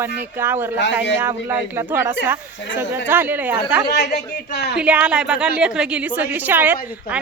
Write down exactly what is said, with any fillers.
आवरला काय आवरला ऐकला थोडासा सगळं झालेलं आहे आता. पिल्या आलाय बघा, लेकरं गेली सगळी शाळेत.